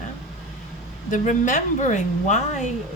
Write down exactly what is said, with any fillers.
The remembering why